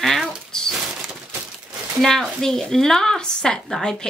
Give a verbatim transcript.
out. Now, the last set that I picked